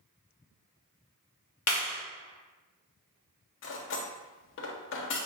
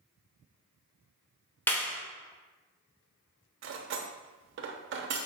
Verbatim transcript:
(no speech)